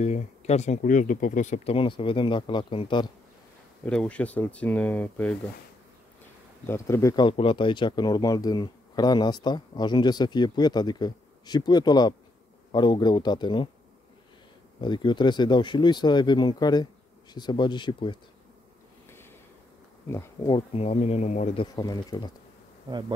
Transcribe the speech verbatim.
Chiar sunt curios după vreo săptămână să vedem dacă la cântar reușesc să-l țin pe ega. Dar trebuie calculat aici că normal din hrana asta ajunge să fie puiet, adică și puietul ăla are o greutate, nu? Adică eu trebuie să-i dau și lui să aibă mâncare și să bage și puiet. Da, oricum la mine nu moare de foame niciodată. Hai,